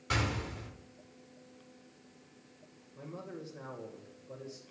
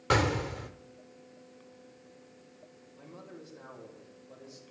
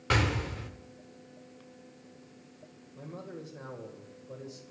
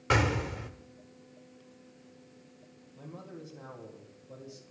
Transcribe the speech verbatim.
My mother is now old, but is